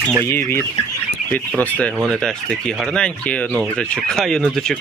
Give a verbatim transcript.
Мої від, від простих. Вони теж такі гарненькі. Ну, вже чекаю, не дочекаю.